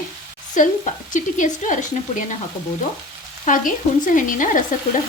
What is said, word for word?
ಸ್ವಲ್ಪ ಚಿಟಿಕೆಯಷ್ಟು ಅರಿಶಿನ ಪುಡಿಯನ್ನು ಹಾಕೋಬಹುದು. ಹಾಗೆ ಹುಣಸೆ ಹಣ್ಣಿನ ರಸ ಕೂಡ